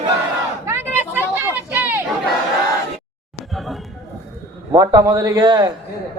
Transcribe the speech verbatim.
ಮೊಟ್ಟ ಮೊದಲಿಗೆ